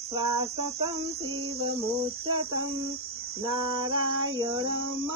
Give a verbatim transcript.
श्वासकं शिवमुच्यतं नारायणं